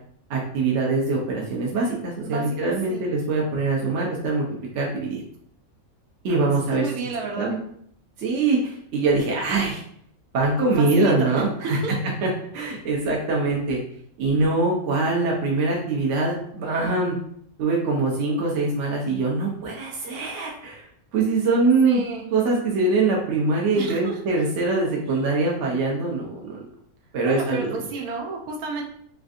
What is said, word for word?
actividades de operaciones básicas, o sea, Básicas, sí. literalmente les voy a poner a sumar, restar, multiplicar, dividir. Y Ah, pues vamos a está ver muy si bien, la verdad. sale. Sí, y yo dije: "Ay, pan comido", Facilito. ¿no? Exactamente. Y no, ¿cuál? La primera actividad, ¡bam! Tuve como cinco o seis malas y yo: "No puede ser". Pues si son Sí. cosas que se ven en la primaria y yo en tercero de secundaria fallando, no, no, no. Pero Pero esta pero, vez pues no. sí, ¿no? Justamente